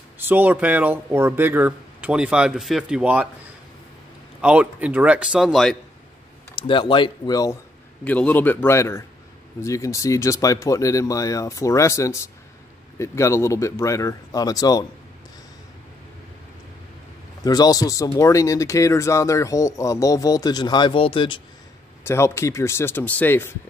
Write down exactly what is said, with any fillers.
solar panel or a bigger twenty-five to fifty watt out in direct sunlight, that light will get a little bit brighter. As you can see, just by putting it in my uh, fluorescence, it got a little bit brighter on its own. There's also some warning indicators on there, uh, low voltage and high voltage, to help keep your system safe